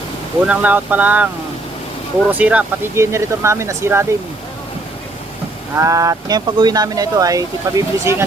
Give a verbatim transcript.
Unang layout pa lang, puro sira, pati generator namin nasira din. At ngayong pag-uwi namin na ito ay pabiblisingan